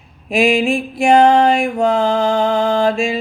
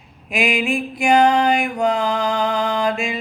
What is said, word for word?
എനിക്കായി വാതിൽ